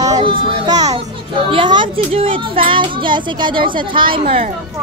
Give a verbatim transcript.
Fast. You have to do it fast, Jessica. There's a timer.